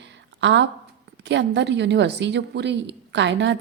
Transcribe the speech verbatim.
आपके अंदर यूनिवर्स, ये जो पूरी कायनात